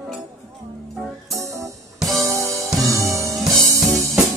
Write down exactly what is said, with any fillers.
(no speech)